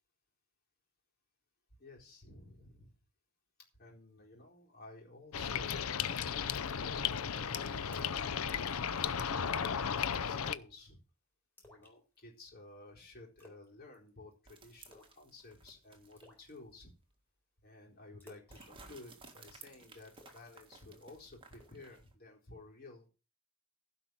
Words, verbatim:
Yes, and you know, I also in schools, you know, kids uh, should uh, learn both traditional concepts and modern tools. And I would like to conclude by saying that balance will also prepare them for real